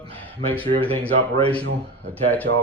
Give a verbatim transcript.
Make sure everything's operational, attach all